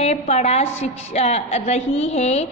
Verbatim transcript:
में पढ़ा शिक्षा रही है।